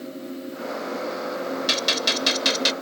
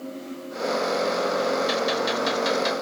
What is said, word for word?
(no speech)